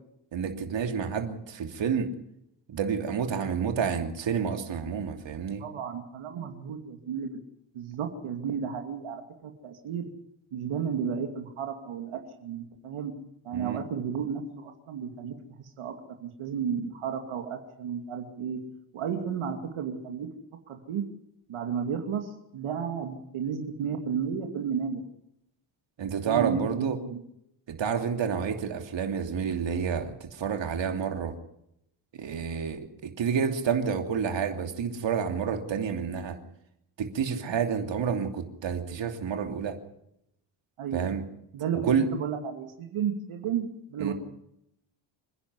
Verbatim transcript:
انك تتناقش مع حد في الفيلم، ده بيبقى متعة من متع السينما اصلا عموما، فاهمني؟ طبعا كلام مظبوط يا زميلي، بالظبط يا زميلي، ده حقيقي على فكره. التاثير مش دايما بيبقى ايه في الحركه والاكشن، انت فاهم؟ يعني اوقات مم. الهدوء نفسه اصلا بيخليك تحس اكتر، مش لازم حركه واكشن ومش عارف ايه. واي فيلم على فكره بيخليك تفكر فيه بعد ما بيخلص، ده بنسبه مية في المية فيلم ناجح. انت فاهم تعرف النقطه دي برضو، أكيد. انت عارف انت نوعية الافلام يا زميلي اللي هي تتفرج عليها مرة، إيه، كده كده تستمتع وكل حاجة، بس تيجي تتفرج على المرة التانية منها تكتشف حاجة انت عمرك ما كنت هتكتشفها في المرة الأولى، ايوه، فاهم؟ ده اللي كنت لسه وكل بقول لك عليه، سيفن سيفن ده اللي بقول. مم.